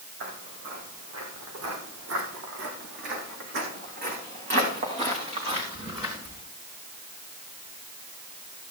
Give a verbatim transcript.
(no speech)